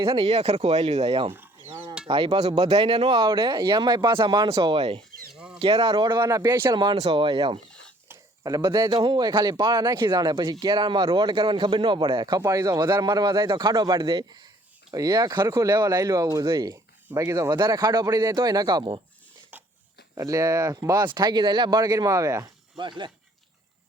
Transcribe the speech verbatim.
છે ને એ ખરખું હાલ્યું જાય આમ આ એ પાછું બધાને ન આવડે એમાંય પાછા માણસો હોય કેરા રોડવાના સ્પેશિયલ માણસો હોય એમ એટલે બધાય તો શું હોય ખાલી પાળા નાખી જાણે પછી કેરામાં રોડ કરવાની ખબર ન પડે ખપાડી તો વધારે મારવા જાય તો ખાડો પાડી દે એ ખરખું લેવલ હાલ્યું આવવું જોઈએ બાકી તો વધારે ખાડો પડી જાય તોય નકામું એટલે બસ થાકી જાય લે બળગીરમાં આવ્યા બસ લે